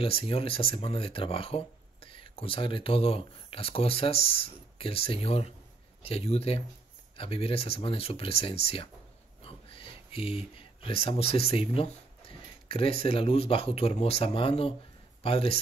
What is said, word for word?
al Señor esta semana de trabajo. Consagre todas las cosas, que el Señor te ayude a vivir esta semana en su presencia, ¿no? Y rezamos este himno. Crece la luz bajo tu hermosa mano, Padre